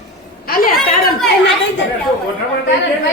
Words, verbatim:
અલે તારા ભાઈ ના દઈ દે તારા ભાઈ